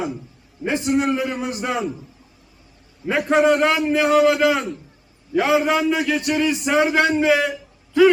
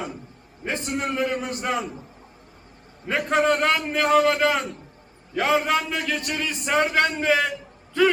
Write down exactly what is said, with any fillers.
ne sınırlarımızdan, ne karadan ne havadan, yardan da geçeriz serden de